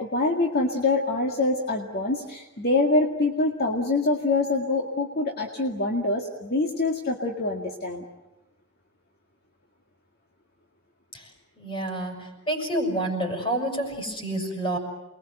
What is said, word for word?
While we consider ourselves advanced, there were people thousands of years ago who could achieve wonders we still struggle to understand. Yeah, makes you wonder how much of history is lost